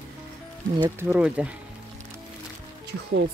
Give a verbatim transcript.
Нет, вроде. Чехол